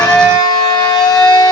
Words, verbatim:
(no speech)